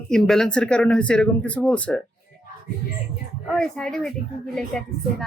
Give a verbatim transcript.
ইমব্যালেন্সের কারণে হয়েছে এরকম কিছু বলছে? ওই সার্টিফিকেটে কি কি লেখা দিছে না